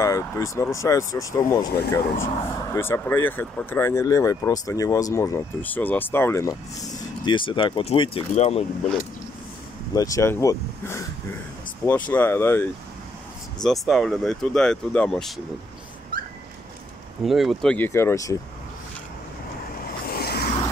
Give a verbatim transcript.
То есть нарушают все, что можно, короче. То есть, а проехать по крайней левой просто невозможно. То есть все заставлено. Если так вот выйти, глянуть, блин, начать. Вот. Сплошная, да, ведь заставлена и туда, и туда машина. Ну и в итоге, короче,